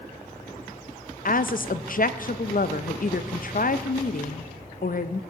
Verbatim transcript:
As this objectionable lover had either contrived the meeting or had